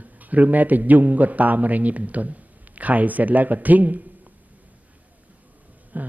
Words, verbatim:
หรือแม้แต่ยุงก็ตามอะไรงี้เป็นต้นไข่เสร็จแล้วก็ทิ้ง